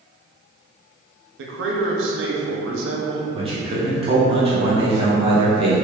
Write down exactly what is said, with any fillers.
The crater of Snæfell resembled... When she couldn't have told much of what they felt by their faces.